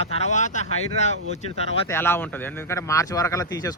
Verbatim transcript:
ఆ తర్వాత హైడ్రా వచ్చిన తర్వాత ఎలా ఉంటుంది, ఎందుకంటే మార్చి వరకు అలా తీసేసుకుంటారు.